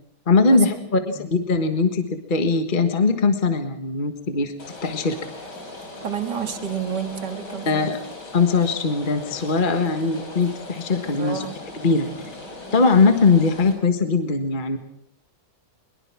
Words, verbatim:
عامةً دي بس حاجة كويسة جدًا إن أنتِ تبدئي ك أنتِ عندِك كام سنة يعني إن أنتِ تبقي ف تفتحي شركة؟ تمانية وعشرين وأنتِ عندِك كام سنة؟ آآ خمسة وعشرين ده أنتِ صغيرة أوي يعني تكوني بتفتحي شركة دي آه. مسؤولية كبيرة. طبعًا عامةً دي حاجة كويسة جدًا يعني.